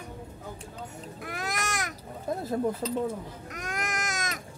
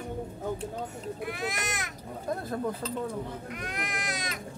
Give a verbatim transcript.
Ano, sabaw-sabaw lang.